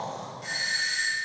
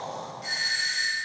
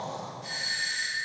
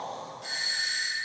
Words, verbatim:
(no speech)